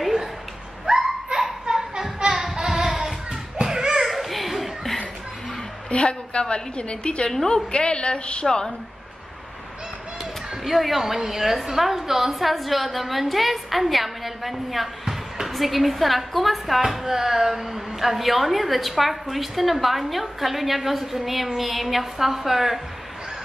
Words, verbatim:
Ja kun cavaliere dice nu che le Sean. Io io manire, svalgo, saggio da mangiare, andiamo in Albania. Se che mi stanno a comascar um, avioni, dhe çfarë kur ishte në banjo, kaloj një avion sepse ne mi mjaft afër